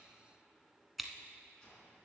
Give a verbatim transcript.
(no speech)